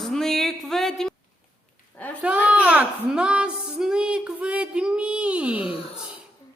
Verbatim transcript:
Зник ведмідь. Так, в нас зник ведмідь.